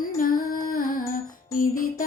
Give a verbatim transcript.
ఇది